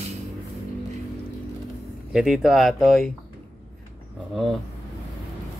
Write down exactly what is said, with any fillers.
Ya Tito Atoy. Oo.